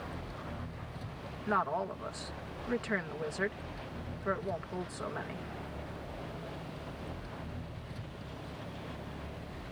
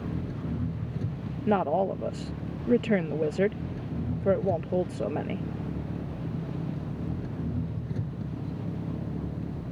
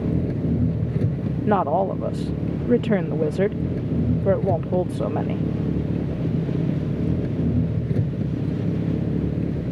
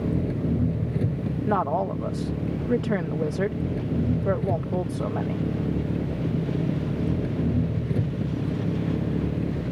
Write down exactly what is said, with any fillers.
Not all of us, returned the wizard, for it won't hold so many.